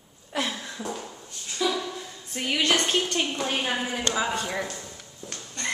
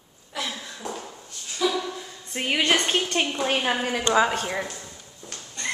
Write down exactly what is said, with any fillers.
So you just keep tinkling, I'm gonna go out here.